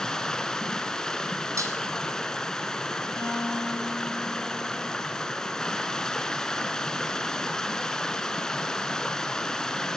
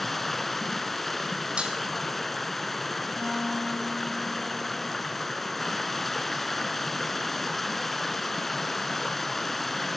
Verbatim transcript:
(no speech)